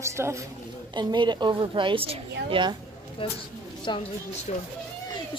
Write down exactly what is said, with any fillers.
stuff and made it overpriced. Yeah, that sounds like the store.